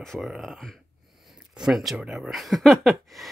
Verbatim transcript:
for uh, French or whatever.